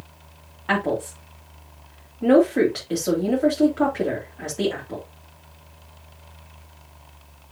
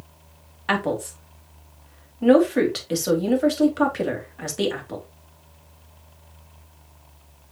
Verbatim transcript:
Apples. No fruit is so universally popular as the apple.